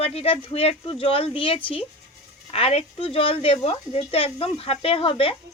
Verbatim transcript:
বাটিটা ধুয়ে একটু জল দিয়েছি, আর একটু জল দেব, যেহেতু একদম ভাপে হবে